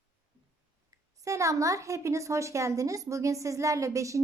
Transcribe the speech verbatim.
Selamlar, hepiniz hoş geldiniz. Bugün sizlerle beşinci